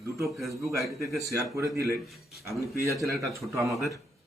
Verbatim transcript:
দুটো Facebook ID থেকে share করে দিলে আপনি পেয়ে যাচ্ছেন একটা ছোট আমাদের